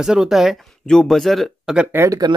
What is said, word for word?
buzzer होता है, जो बजर अगर ऐड करना